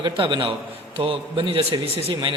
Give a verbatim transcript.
કરતા બનાવો તો બની જશે વીસીસી માઇનસ